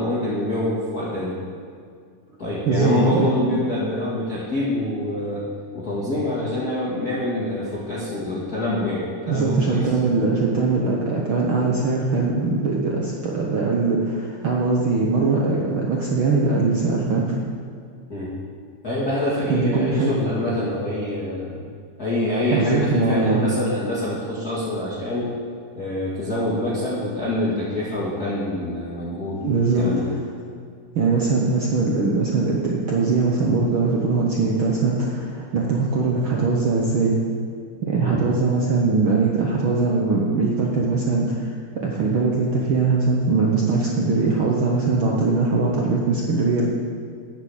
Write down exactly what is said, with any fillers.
ممكن نبيعه في وقت تاني. طيب يعني هو بالظبط برضه اه. بيبدأ بنوع بترتيب و... وتنظيم علشان نعمل نعمل فوركاستنج وتنبؤ بالظبط، تنبؤ عشان كويس. تعمل عشان تعمل أ- كمان أعلى سعر، فاهم؟ ب- بأس- بأقل، أعلى قصدي مرة مكسب يعني بأقل سعر، فاهم؟ مم. طيب ده هدف فأنت أي كل أي شغل حاجة. عامة أو أي أي أي حاجة بالظبط داخل فيها ما الهندسة. الهندسة بتخش أصلا عشان آه، تزود مكسب وتقلل تكلفة وتقلل مجهود والكلام بالظبط. ده. يعني مثلا مثلا ال- مثلا الت- التوزيع مثلا برضه زي ما انت بتقول مهندسين، انت مثلا انك تاخد قرار انك هتوزع ازاي. يعني هتوزع مثلا بأني هتوزع يجي مركز مثلا في البلد اللي انت فيها. انا مثلا من المصنع في اسكندرية، هوزع مثلا عن طريق ان انا هبعت عربيات من اسكندرية